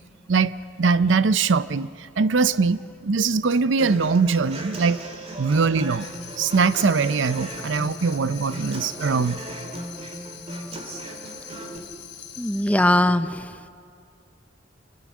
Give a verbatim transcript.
Like that that is shopping. And trust me, this is going to be a long journey, like really long. Snacks are ready, I hope, and I hope your water bottle is around. Yeah,